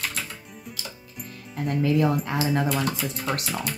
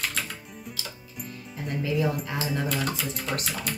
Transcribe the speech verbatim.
And then maybe I'll add another one that says personal.